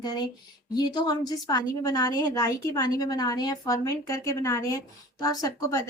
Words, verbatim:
करें। ये तो हम जिस पानी में बना रहे हैं, राई के पानी में बना रहे हैं, फर्मेंट करके बना रहे हैं, तो आप सबको पता